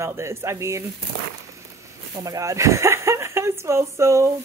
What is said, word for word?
smell this. I mean, oh my god. It smells so